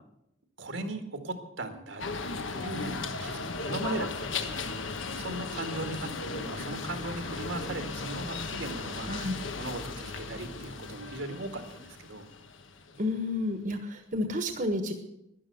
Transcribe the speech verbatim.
これに怒ったんだっていう今までだとそんな感情になってその感情に振り回されるそのまま不機嫌なまま物事を続けたりっていうことも非常に多かったんですけど、うん、いやでも確かにじ